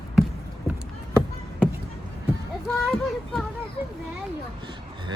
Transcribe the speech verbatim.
E, var böyle sağlasın ve yok.